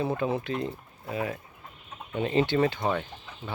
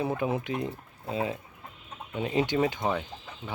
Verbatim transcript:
মোটামুটি মানে ইন্টিমেট হয়।